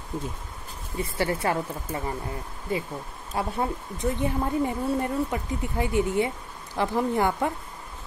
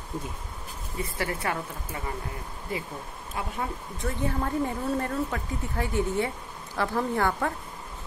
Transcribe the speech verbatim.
जी इस तरह चारों तरफ लगाना है। देखो अब हम जो ये हमारी मैरून मैरून पट्टी दिखाई दे रही है, अब हम यहाँ पर